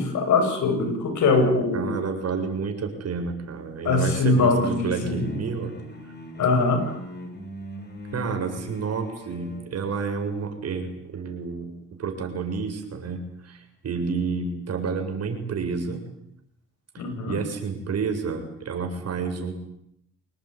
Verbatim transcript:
falar sobre. Qual que é o. Cara, vale muito a pena, cara. Ainda A mais se você gosta de Black sinopse. Mirror. Aham. Cara, a sinopse, ela é uma. É, o, o protagonista, né? Ele trabalha numa empresa e Uhum. essa empresa, ela faz um